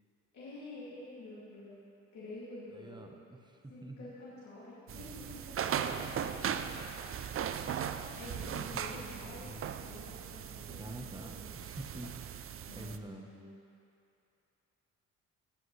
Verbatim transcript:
Ê, được, được. Cái đấy được, được, Đấy được. à? Xin con con cháu này. Xin con cháu này. Em cũng không nhớ con cháu này. Đấy, dạ, dạ, dạ, được. Có cả. Em